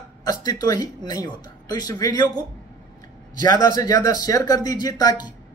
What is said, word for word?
अस्तित्व ही नहीं होता। तो इस वीडियो को ज्यादा से ज्यादा शेयर कर दीजिए ताकि